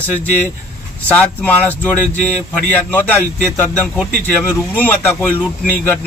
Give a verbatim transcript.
જે સાત માણસ જોડે જે ફરિયાદ નોંધાવી તે તદ્દન ખોટી છે. અમે રૂબરૂમાં હતા, કોઈ લૂંટની ઘટના